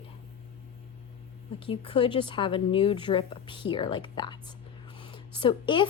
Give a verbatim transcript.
Like you could just have a new drip appear like that. So if